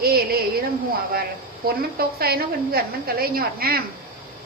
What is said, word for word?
เอเล่อยู่น้ำหัวว่าฝนมันตกใส่เนาะเพื่อนๆมันก็เลยยอดงาม